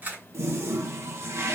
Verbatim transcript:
(no speech)